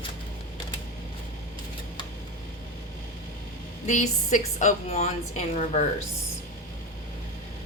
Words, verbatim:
the Six of Wands in reverse.